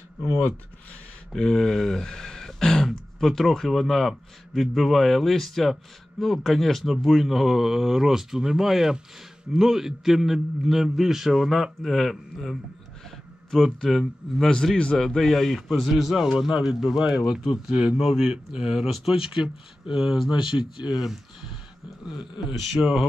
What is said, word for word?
От. Е Потрохи вона відбиває листя. Ну, звісно, буйного росту немає. Ну, тим не більше вона е, от, е, на зріза, де я їх позрізав, вона відбиває отут нові е, росточки, е, значить, е, що